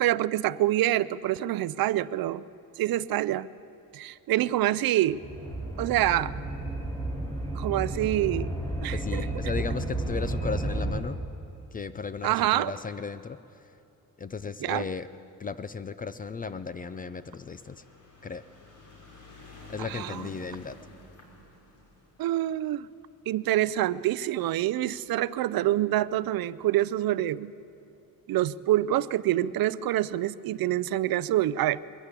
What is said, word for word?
Pero porque está cubierto, por eso no se estalla, pero sí se estalla. Ven, ¿y cómo así? O sea, ¿cómo así? Pues sí, o sea, digamos que tú tuvieras un corazón en la mano, que por alguna razón tuviera Ajá, sangre dentro. Entonces, ya. eh, la presión del corazón la mandaría a nueve metros de distancia, creo. Es lo que entendí del dato. Ah, Interesantísimo. Y me hiciste recordar un dato también curioso sobre los pulpos que tienen tres corazones y tienen sangre azul. A ver.